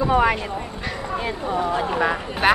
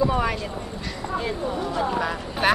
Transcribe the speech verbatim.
Gumawa nito. Yan, oh, di ba?